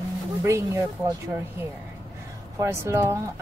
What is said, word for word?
bring your culture here. For as long